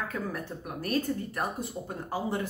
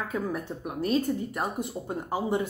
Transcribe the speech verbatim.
maken met de planeten die telkens op een andere